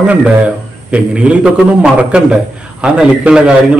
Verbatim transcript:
എങ്ങനെയെങ്കിലും ഇതൊക്കെ ഒന്നും മറക്കണ്ടേ? ആ നിലയ്ക്കുള്ള കാര്യങ്ങൾ